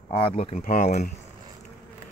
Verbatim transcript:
odd looking pollen.